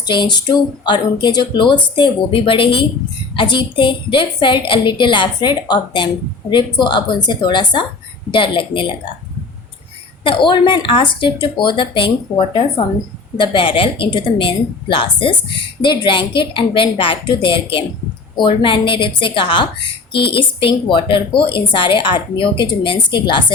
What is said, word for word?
Strange to, और उनके जो क्लोथ्स थे वो भी बड़े ही अजीब थे। Rib felt a little afraid of them, rib को अब उनसे थोड़ा सा डर लगने लगा। The old man asked rib to pour the pink water from the barrel into the men's glasses. They drank it and went back to their game. Old man ने rib से कहा कि इस पिंक वाटर को इन सारे आदमियों के जो मेंस के ग्लासेस